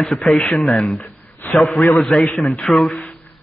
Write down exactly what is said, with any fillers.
emancipation and self-realization and truth